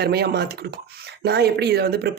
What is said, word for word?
அருமையாக மாற்றி கொடுக்கும். நான் எப்படி இதை வந்து ப்ரிப்பேர்